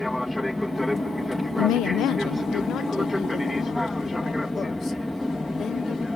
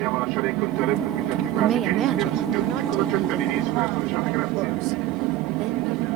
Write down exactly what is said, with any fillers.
Andiamo a lasciare il contatore per mi fatti quasi. Cittadinissimo, grazie.